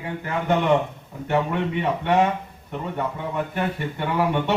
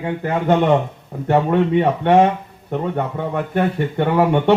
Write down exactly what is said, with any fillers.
तयार झालं आणि त्यामुळे मी आपल्या सर्व जाफराबादच्या शेतकऱ्याला नत